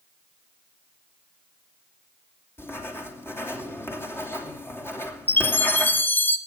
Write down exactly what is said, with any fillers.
(no speech)